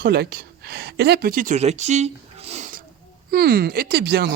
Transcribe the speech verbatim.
lac. Et la petite Jackie hmm, était bien